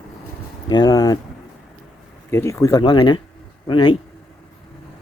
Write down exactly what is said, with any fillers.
เดี๋ยวเดี๋ยวที่คุยก่อนว่าไงนะว่าไง